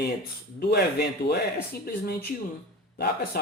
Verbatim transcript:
do evento E é simplesmente um, tá, pessoal?